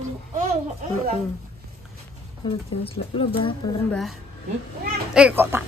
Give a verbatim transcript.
Kalau jelas lah, lo bah, mbah. Eh kok tak